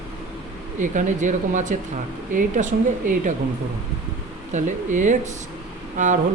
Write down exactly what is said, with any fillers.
এখানে যেরকম আছে থাক, এইটার সঙ্গে এইটা গুণ করুন, তাহলে এক্স আর হলো